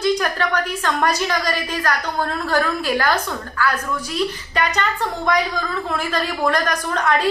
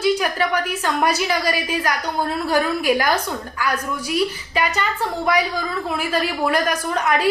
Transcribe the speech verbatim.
छत्रपती संभाजीनगर येथे जातो म्हणून घरून गेला असून आज रोजी त्याच्याच मोबाईलवरून कोणीतरी बोलत असून अडीच